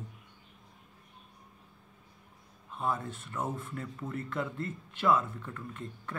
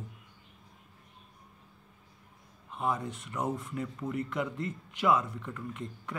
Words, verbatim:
हारिस रऊफ ने पूरी कर दी, चार विकेट उनके